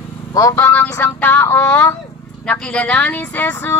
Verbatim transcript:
upang ang isang tao na kilalanin si Jesus